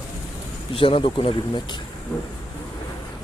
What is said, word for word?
Cana dokunabilmek.